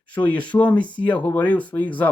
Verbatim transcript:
що Ішуа Месія говорив у своїх заповідях.